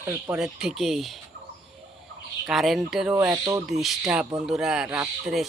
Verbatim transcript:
তারপরের থেকেই কারেন্টেরও এত ডিস্টার্ব বন্ধুরা, রাত্রে